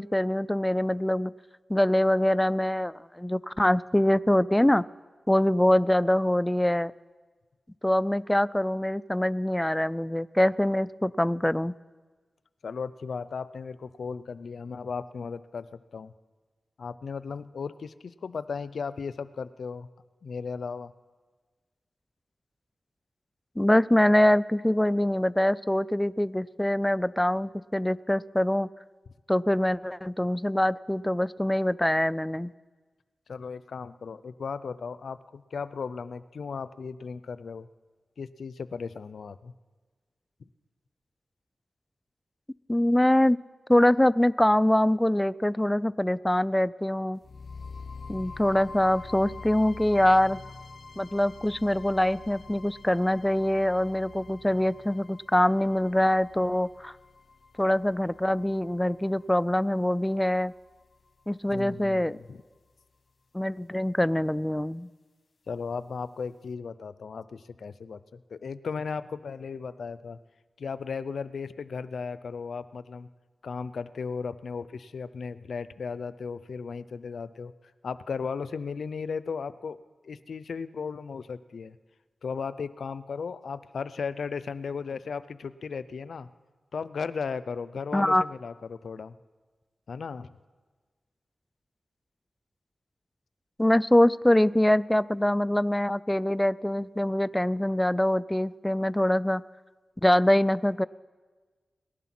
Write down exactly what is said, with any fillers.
कर रही हूँ तो मेरे मतलब गले वगैरह में जो खांसी जैसे होती है ना, वो भी बहुत ज्यादा हो रही है। तो अब मैं क्या करूँ, मेरी समझ नहीं आ रहा है मुझे कैसे मैं इसको कम करूँ। चलो अच्छी बात है, आपने मेरे को कॉल कर लिया, मैं अब आपकी मदद कर सकता हूँ। आपने मतलब और किस किस को पता है कि आप ये सब करते हो मेरे अलावा? बस मैंने यार किसी को भी नहीं बताया, सोच रही थी किससे मैं बताऊं, किससे डिस्कस करूं। तो फिर मैंने तुमसे बात की, तो बस तुम्हें ही बताया है मैंने। चलो एक काम करो, एक बात बताओ, आपको क्या प्रॉब्लम है, क्यों आप ये ड्रिंक कर रहे हो, किस चीज़ से परेशान हो आप? मैं थोड़ा सा अपने काम वाम को लेकर थोड़ा सा परेशान रहती हूँ। थोड़ा सा अब सोचती हूँ कि यार मतलब कुछ मेरे को लाइफ में अपनी कुछ करना चाहिए, और मेरे को कुछ अभी अच्छा सा कुछ काम नहीं मिल रहा है। तो थोड़ा सा घर का भी, घर की जो प्रॉब्लम है वो भी है, इस वजह से हम्म। मैं ड्रिंक करने लगी हूँ। चलो आप, मैं आपको एक चीज़ बताता हूँ, आप इससे कैसे बच सकते हो। एक तो मैंने आपको पहले भी बताया था कि आप रेगुलर बेस पे घर जाया करो। आप मतलब काम करते हो और अपने ऑफिस से अपने फ्लैट पे आ जाते हो, फिर वहीं चले जाते हो, आप घर वालों से मिल ही नहीं रहे, तो आपको इस चीज़ से भी प्रॉब्लम हो सकती है। तो अब आप एक काम करो, आप हर सैटरडे संडे को जैसे आपकी छुट्टी रहती है ना, तो आप घर जाया करो, घर वालों से हाँ। मिला करो थोड़ा, है ना? मैं सोच तो रही थी यार, क्या पता मतलब मैं अकेली रहती हूँ इसलिए मुझे टेंशन ज्यादा होती है, इसलिए मैं थोड़ा सा ज्यादा ही नशा कर